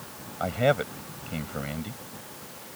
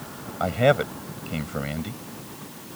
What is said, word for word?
I have it, came from Andy.